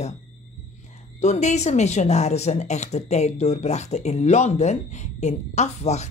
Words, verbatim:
Toen deze missionarissen echter tijd doorbrachten in Londen, in afwachting